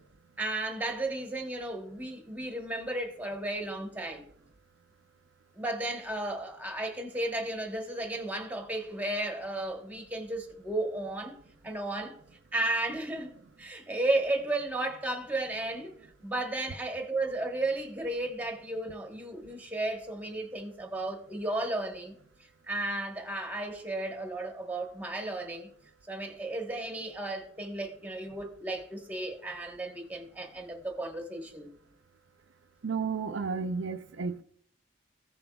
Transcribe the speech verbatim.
And that's the reason, you know we we remember it for a very long time. But then, uh, I can say that, you know this is again one topic where, uh, we can just go on and on, and it, it will not come to an end. But then, I, it was really great that, you know you you shared so many things about your learning, and I, I shared a lot about my learning. So, I mean, i- is there any, uh, thing, like, you know you would like to say, and then we can e- end up the conversation? No, uh, yes, I